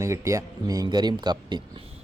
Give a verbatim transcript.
കിട്ടിയ മീൻകറിയും കപ്പിയും.